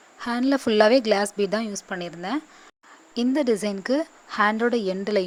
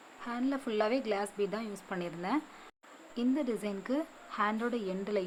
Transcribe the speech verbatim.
Handle ஃபுல்லாகவே class beat தான் use பண்ணியிருந்தேன். இந்த டிசைனுக்கு ஹேண்டோட எண்டில்